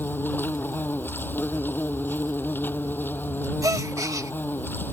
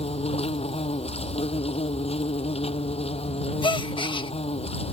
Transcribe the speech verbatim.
(no speech)